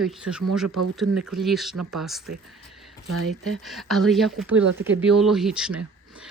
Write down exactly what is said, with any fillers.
Це ж може павутинний кліщ напасти, знаєте. Але я купила таке біологічне.